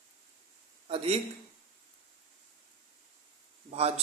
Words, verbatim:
अधिक भाज्य